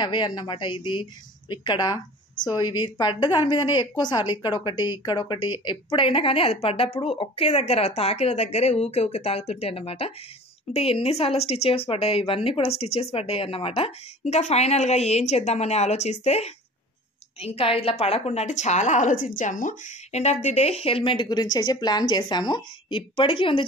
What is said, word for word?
అవే అన్నమాట ఇది ఇక్కడ. సో ఇవి పడ్డ దాని మీదనే ఎక్కువ సార్లు ఇక్కడ ఒకటి ఇక్కడ ఒకటి ఎప్పుడైనా కానీ అది పడ్డప్పుడు ఒకే దగ్గర తాకిన దగ్గరే ఊకే ఊకే తాగుతుంటాయి అన్నమాట. అంటే ఎన్నిసార్లు స్టిచెస్ పడ్డాయి, ఇవన్నీ కూడా స్టిచెస్ పడ్డాయి అన్నమాట. ఇంకా ఫైనల్గా ఏం చేద్దామని ఆలోచిస్తే ఇంకా ఇట్లా పడకుండా అంటే చాలా ఆలోచించాము. End of the day helmet గురించి అయితే ప్లాన్ చేసాము. ఇప్పటికీ ఉంది